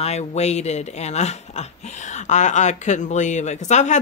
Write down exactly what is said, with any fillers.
I waited, and I, I, I couldn't believe it, because I've had